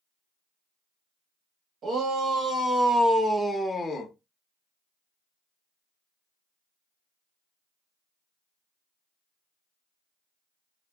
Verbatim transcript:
Oh!